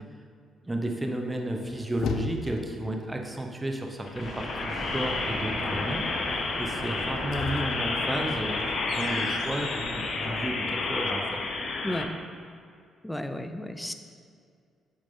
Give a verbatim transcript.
Il y a des phénomènes physiologiques, heu, qui vont être accentués sur certaines parties du corps et d'autres non et c'est rarement mis en emphase, heu, dans le choix du du lieu du tatouage, en fait. Ouais. Ouais, ouais, ouais, c